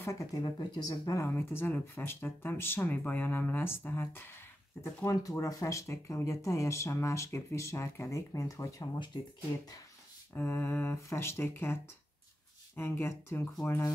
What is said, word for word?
feketébe pöttyözök bele, amit az előbb festettem, semmi baja nem lesz, tehát, tehát a kontúra festékkel ugye teljesen másképp viselkedik, mint hogyha most itt két ö, festéket engedtünk volna